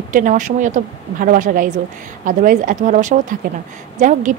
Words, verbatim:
গিফটটা নেওয়ার সময় অত ভালোবাসা গাইজ ওর, আদারওয়াইজ এত ভালোবাসাও থাকে না। যাই হোক গিফট